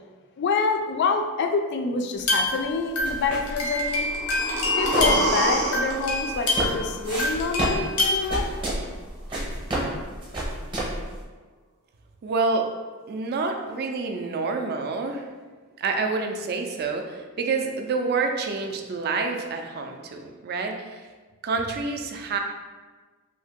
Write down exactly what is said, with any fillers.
Well, while everything was just happening in the battlefield, I mean, people were back in their homes, like just living normally, you know? Well, not really normal. I, I wouldn't say so because the war changed life at home too, right? Countries have